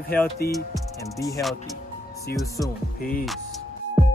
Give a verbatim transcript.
Live healthy and be healthy. See you soon. Peace.